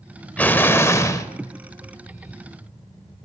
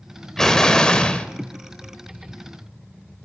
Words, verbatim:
(no speech)